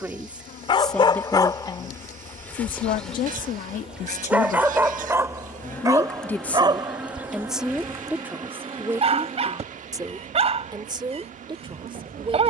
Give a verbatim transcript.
praise," said the old egg, "since you are just like this children." Wink did so, and soon the trolls wakened up. So, and soon the trolls wakened